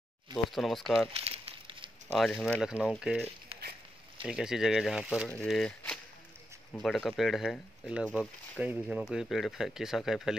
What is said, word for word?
दोस्तों नमस्कार। आज हमें लखनऊ के एक ऐसी जगह जहाँ पर ये बड़ का पेड़ है, लगभग कई बीघे में कोई पेड़ की शाखाएँ फैली